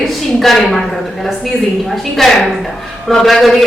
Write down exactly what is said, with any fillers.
शिंका निर्माण करतो, त्याला स्नीजिंग किंवा शिंका म्हणतात. म्हणून आपल्या घरी